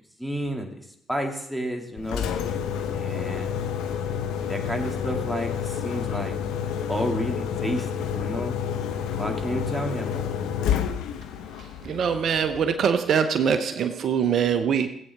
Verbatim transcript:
cuisine and the spices, you know, and that kind of stuff like seems like all really tasty, you know. Why can't you tell me about it? You know, man, when it comes down to Mexican food, man, we